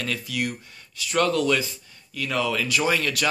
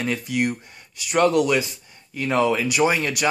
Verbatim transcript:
And if you struggle with, you know, enjoying a job,